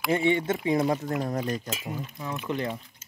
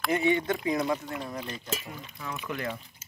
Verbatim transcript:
ये इधर पीण मत देना, मैं लेके आता हूँ। हाँ उसको ले आ।